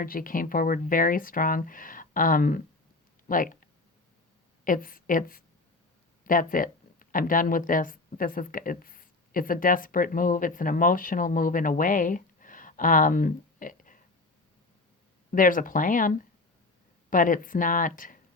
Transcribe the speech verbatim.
energy came forward very strong. Um, like it's, it's, that's it. I'm done with this. This is, it's, it's a desperate move. It's an emotional move in a way. Um, there's a plan, but it's not,